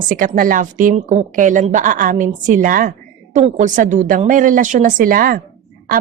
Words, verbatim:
sikat na love team kung kailan ba aamin sila tungkol sa dudang may relasyon na sila.